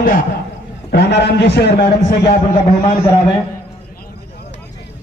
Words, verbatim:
रामाराम जी से और मैडम से क्या आप उनका बहुमान करावें।